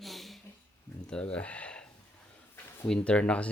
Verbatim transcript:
Talaga. Winter na kasi.